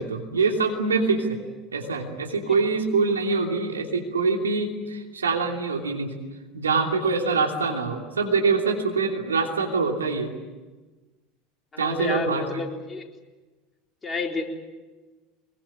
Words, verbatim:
तो ये सब में फिक्स है, ऐसा है। ऐसी कोई स्कूल नहीं होगी, ऐसी कोई भी शाला नहीं होगी जहाँ पे कोई ऐसा रास्ता ना हो। सब जगह वैसा छुपे रास्ता तो होता ही है। हाँ जहाँ से यार, मतलब ये क्या है